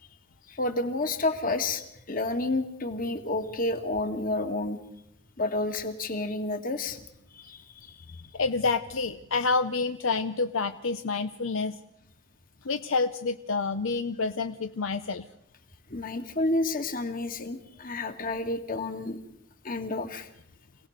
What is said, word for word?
For the most of us, learning to be okay on your own, but also cheering others. Exactly. I have been trying to practice mindfulness, which helps with uh, being present with myself. Mindfulness is amazing. I have tried it on and off.